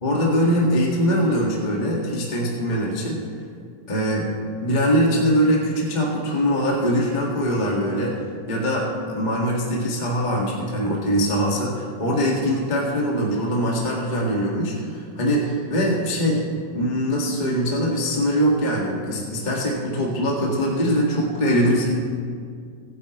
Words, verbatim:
Orada böyle eğitimler oluyormuş böyle hiç tenis bilmeyenler için. Ee, bilenler için de böyle küçük çaplı turnuvalar, ödül falan koyuyorlar böyle. Ya da Marmaris'teki saha varmış bir tane, o tenis sahası. Orada etkinlikler falan oluyormuş, orada maçlar düzenleniyormuş. Hani ve şey, nasıl söyleyeyim sana, bir sınır yok yani. İstersek bu topluluğa katılabiliriz ve çok da eğleniriz.